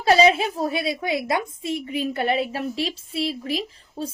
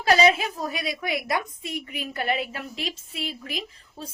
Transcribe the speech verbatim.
Colour है वो है देखो एकदम सी ग्रीन कलर, एकदम डीप सी ग्रीन। उस